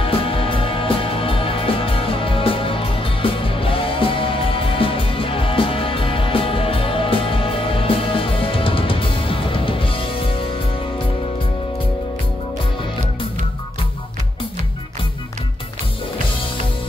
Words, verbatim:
(no speech)